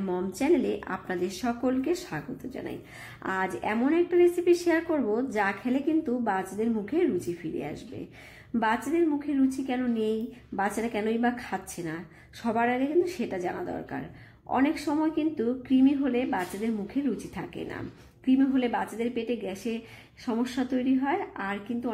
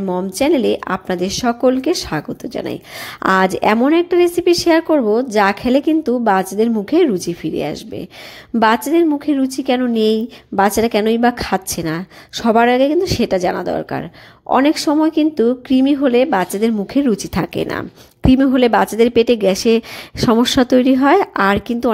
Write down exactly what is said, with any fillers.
মম চ্যানেলে আপনাদের সকলকে স্বাগত জানাই। আজ এমন একটা রেসিপি শেয়ার করব যা খেলে কিন্তু বাচ্চাদের মুখে রুচি ফিরে আসবে। বাচ্চাদের মুখে রুচি কেন নেই, বাচ্চারা কেনই বা খাচ্ছে না, সবার আগে কিন্তু সেটা জানা দরকার। অনেক সময় কিন্তু কৃমি হলে বাচ্চাদের মুখে রুচি থাকে না, কৃমি হলে বাচ্চাদের পেটে গ্যাসের সমস্যা তৈরি হয়, আর কিন্তু